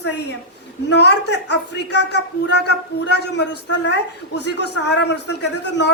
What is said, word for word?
सही है। North Africa का पूरा का पूरा जो मरुस्थल है उसी को सहारा मरुस्थल कहते हैं। तो नॉर्थ